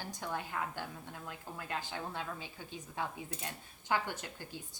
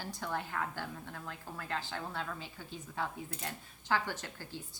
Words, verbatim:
until I had them, and then I'm like, oh my gosh, I will never make cookies without these again. Chocolate chip cookies